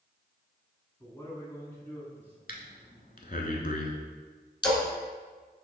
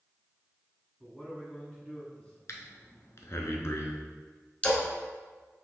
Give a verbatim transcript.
Heavy breathing.